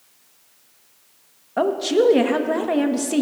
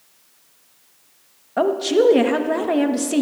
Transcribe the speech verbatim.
Oh, Juliet, how glad I am to see